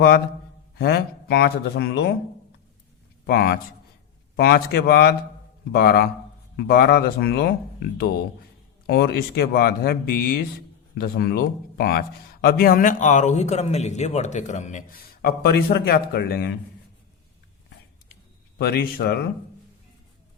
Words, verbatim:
बाद है पाँच दशमलव पाँच, पाँच के बाद बारह, बारह दशमलव दो और इसके बाद है बीस दशमलव पाँच। अभी हमने आरोही क्रम में लिख लिया, बढ़ते क्रम में। अब परिसर ज्ञात कर लेंगे। परिसर